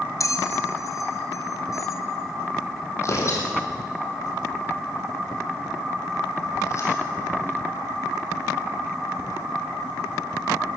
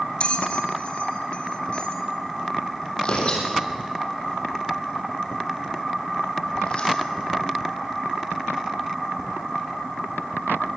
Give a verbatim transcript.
(no speech)